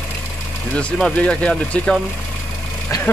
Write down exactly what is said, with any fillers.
Dieses immer wiederkehrende Tickern